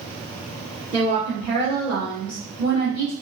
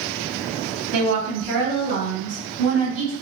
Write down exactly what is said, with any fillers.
They walk in parallel lines, one on each